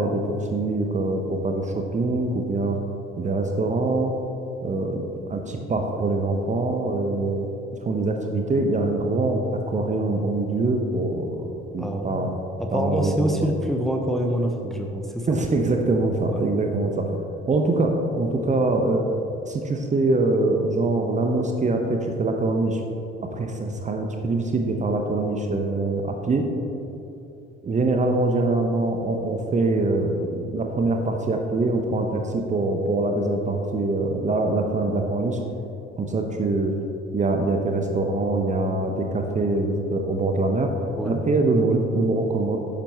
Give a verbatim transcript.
Des continuer pour pas de shopping ou bien des restaurants, euh, un petit parc pour les enfants. Euh, ils font des activités. Il y a un grand aquarium, bon Dieu, pour, ah, pas, apparemment, pas c'est aussi le plus grand aquarium en Afrique, je pense. C'est c'est exactement ça, c'est exactement ça. Bon, en tout cas, en tout cas, euh, si tu fais euh, genre la mosquée, après tu fais la corniche, après ça sera un petit peu difficile de faire la corniche euh, à pied. Généralement, généralement, on, on fait euh, la première partie à pied, on prend un taxi pour, pour la deuxième partie, euh, la, la fin de la corniche. Comme ça, tu, il y a, il y a des restaurants, il y a des cafés euh, au bord de la mer. Ouais. Après, il y a le mall, le Morocco Mall.